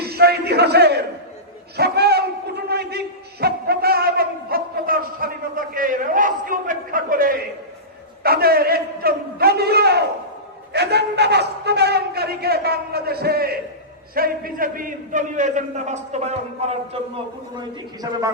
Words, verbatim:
বিশ্ব ইতিহাসের সকল কূটনৈতিক সভ্যতা এবং ভদ্রতার স্বাধীনতাকে ব্যবস্থাকে উপেক্ষা করে তাদের একজন দলীয় এজেন্ডা বাস্তবায়নকারীকে বাংলাদেশে সেই বিজেপির দলীয় এজেন্ডা বাস্তবায়ন করার জন্য কূটনৈতিক হিসাবে